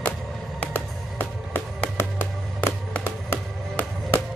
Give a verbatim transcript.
(no speech)